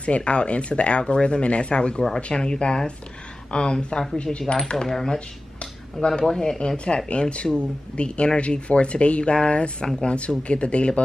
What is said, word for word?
sent out into the algorithm, and that's how we grow our channel, you guys. Um, so I appreciate you guys so very much. I'm going to go ahead and tap into the energy for today, you guys. I'm going to get the daily